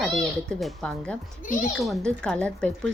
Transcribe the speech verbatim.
அதை எடுத்து வைப்பாங்க. இதுக்கு வந்து கலர் பெப்பிள்